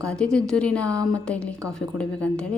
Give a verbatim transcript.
ಕಾದಿದ್ದು ಇದ್ದು ರೀ ನಾ ಮತ್ತು ಇಲ್ಲಿ ಕಾಫಿ ಕುಡಿಬೇಕಂತೇಳಿ